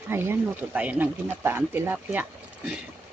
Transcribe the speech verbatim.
Ayan, luto tayo ng ginataan tilapia.